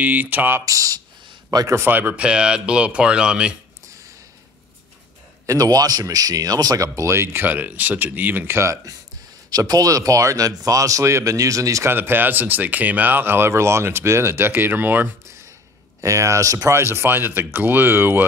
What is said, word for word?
Tops microfiber pad, blow apart on me. In the washing machine, almost like a blade cut it. It's such an even cut. So I pulled it apart, and I've, honestly, I've been using these kind of pads since they came out, however long it's been, a decade or more. And I was surprised to find that the glue was